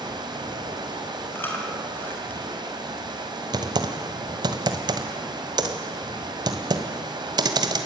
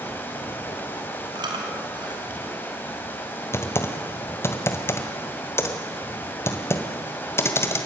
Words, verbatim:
(no speech)